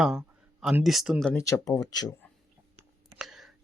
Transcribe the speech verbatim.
అందిస్తుందని చెప్పవచ్చు.